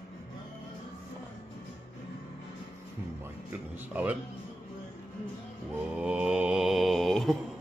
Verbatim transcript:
Oh my goodness, Owen. Whoa.